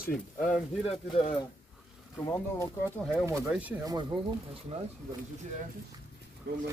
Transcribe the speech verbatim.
Um, hier heb je de commando van Kartel, heel mooi beestje, heel mooi vogel, dat is van huis, dat zit hier ergens.